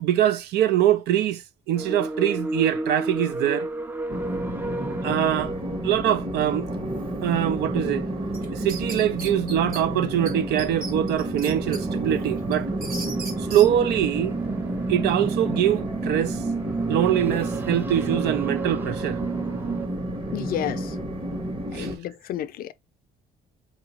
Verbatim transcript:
because here no trees, instead of trees here traffic is there. uh, lot of um, um, what to say, city life gives lot opportunity, career growth or financial stability, but slowly it also give stress, loneliness, health issues and mental pressure. Yes, definitely.